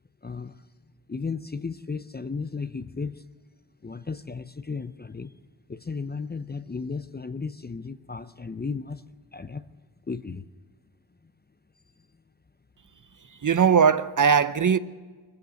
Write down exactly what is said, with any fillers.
Uh, Even cities face challenges like heat waves, water scarcity, and flooding. It's a reminder that India's climate is changing fast and we must adapt quickly. You know what? I agree